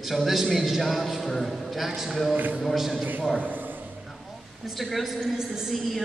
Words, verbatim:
So this means jobs for Jacksonville and for North Central Park. Mister Grossman is the C E O